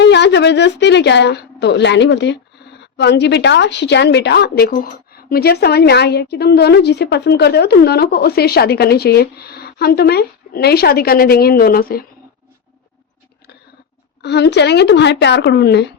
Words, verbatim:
यहाँ जबरदस्ती लेके आया। तो लैनी बोलती है वांगजी बेटा, शिचैन बेटा, देखो मुझे अब समझ में आ गया कि तुम दोनों जिसे पसंद करते हो तुम दोनों को उससे शादी करनी चाहिए। हम तुम्हें नई शादी करने देंगे इन दोनों से। हम चलेंगे तुम्हारे प्यार को ढूंढने।